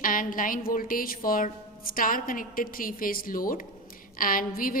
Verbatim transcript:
and line voltage for star connected three phase load, and we will